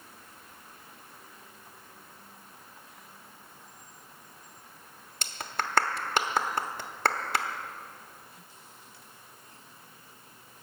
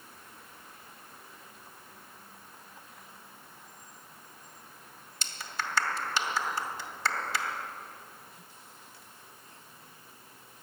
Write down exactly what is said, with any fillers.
(no speech)